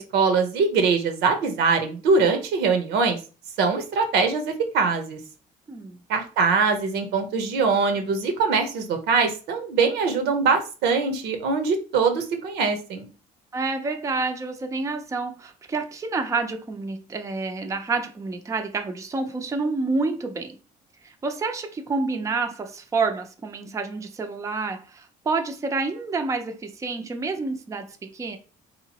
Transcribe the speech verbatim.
Escolas e igrejas avisarem durante reuniões são estratégias eficazes. Hum, Cartazes em pontos de ônibus e comércios locais também ajudam bastante, onde todos se conhecem. é verdade, você tem razão. Porque aqui na rádio, comuni- eh, na rádio comunitária e carro de som funcionam muito bem. Você acha que combinar essas formas com mensagem de celular pode ser ainda mais eficiente, mesmo em cidades pequenas?